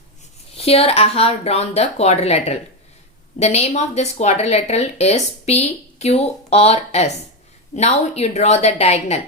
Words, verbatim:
Here I have drawn the quadrilateral. The name of this quadrilateral is P Q R S. Now you draw the diagonal.